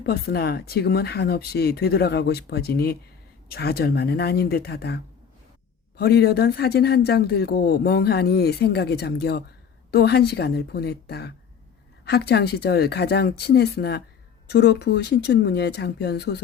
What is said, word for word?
싶었으나 지금은 한없이 되돌아가고 싶어지니 좌절만은 아닌 듯하다. 버리려던 사진 한 장 들고 멍하니 생각에 잠겨 또 한 시간을 보냈다. 학창시절 가장 친했으나 졸업 후 신춘문예 장편 소설